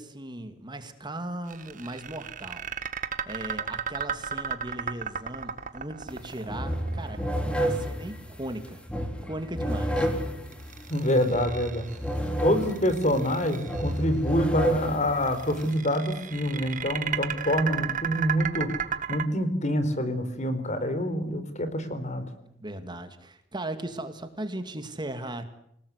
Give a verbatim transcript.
assim, mais calmo, mais mortal. É, aquela cena dele rezando antes de atirar, cara, aquela cena é icônica, icônica demais. Verdade, verdade. Todos os personagens contribuem para a profundidade do filme, né? Então, então torna tudo muito, muito intenso ali no filme, cara. Eu, eu fiquei apaixonado. Verdade. Cara, aqui só, só pra gente encerrar